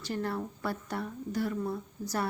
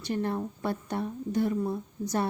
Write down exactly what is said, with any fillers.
चे नाव, पत्ता, धर्म, जात